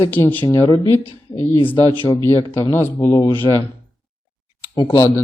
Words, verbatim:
Закінчення робіт і здача об'єкта в нас було вже укладено